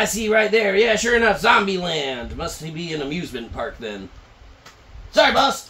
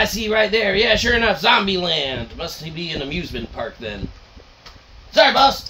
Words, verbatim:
I see right there. Yeah, sure enough, Zombieland. Must be an amusement park then. Sorry, boss.